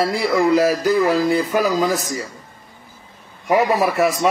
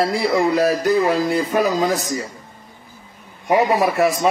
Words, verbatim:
أني أولادي والني فلن منسيه هو بمركز